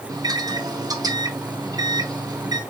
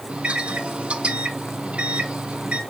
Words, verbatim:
(no speech)